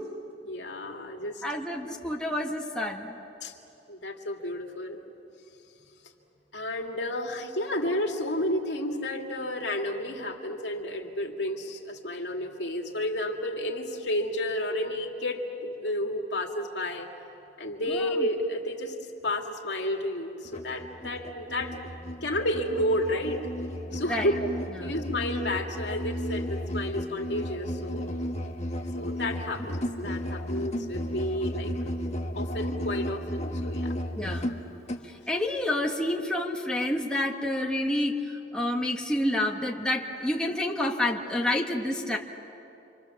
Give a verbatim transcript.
Yeah, just As if the scooter was his son. that's so beautiful. And uh, yeah, there are so many things that uh, randomly happens and it br- brings a smile on your face. For example, any stranger or any kid uh, who passes by and they Hmm. they just pass a smile to you. So that that that cannot be ignored, right? So Right. you Yeah. smile back. So as it said, that smile is contagious. So so that happens. That happens with me like often, quite often. So yeah. Yeah. Any uh, scene from Friends that uh, really uh, makes you laugh that that you can think of at uh, right at this time?